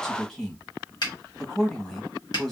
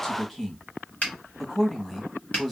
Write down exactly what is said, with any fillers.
to the king. Accordingly,